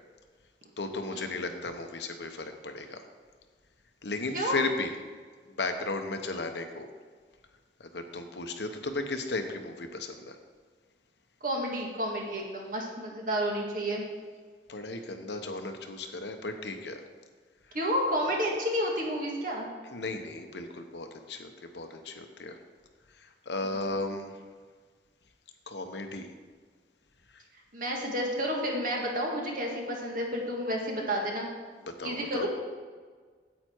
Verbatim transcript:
तो तो मुझे नहीं लगता मूवी से कोई फर्क पड़ेगा, लेकिन क्यों? फिर भी बैकग्राउंड में चलाने को अगर तुम पूछते हो तो तुम्हें किस टाइप की मूवी पसंद है? कॉमेडी कॉमेडी एकदम मस्त मजेदार होनी चाहिए। बड़ा ही गंदा जॉनर चूज करा है, पर ठीक है। क्यों कॉमेडी अच्छी नहीं होती मूवीज क्या? नहीं नहीं बिल्कुल बहुत अच्छी होती है, बहुत अच्छी होती है कॉमेडी। मैं सजेस्ट करूं फिर मैं बताऊं मुझे कैसी पसंद है, फिर तुम वैसे बता देना। बताओ, इजी करूं?